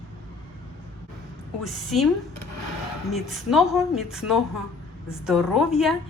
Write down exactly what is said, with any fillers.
Усім міцного, міцного здоров'я